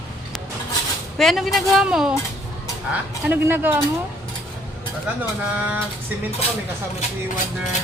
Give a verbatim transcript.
Kuya, ano ginagawa mo? Ha? Ano ginagawa mo? Nag ano, nagsimento kami kasama si Wonder